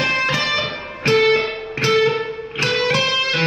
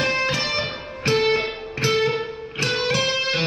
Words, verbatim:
(no speech)